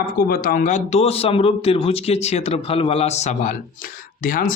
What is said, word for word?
आपको बताऊंगा दो समरूप त्रिभुज के क्षेत्रफल वाला सवाल। ध्यान